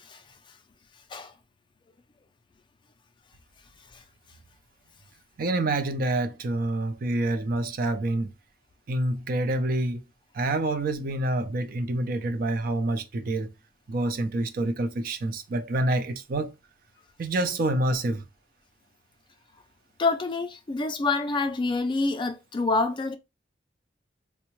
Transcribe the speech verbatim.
I can imagine that uh, period must have been incredibly. I have always been a bit intimidated by how much detail goes into historical fictions, but when I it's work, it's just so immersive. Totally, this one had really uh, throughout the